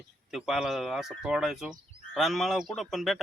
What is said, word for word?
ते पाला असं तोडायचो. रानमाळा कुठं पण भेटा